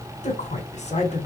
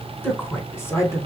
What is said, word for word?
They're quite beside the